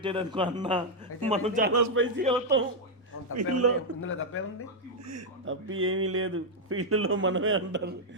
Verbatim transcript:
అనుకో అన్న మనం చాలా స్పైసీ అవుతాం. ఇందులో తప్పే ఉంది, తప్పి ఏమీ లేదు, ఫీల్డ్లో మనమే అంటారు.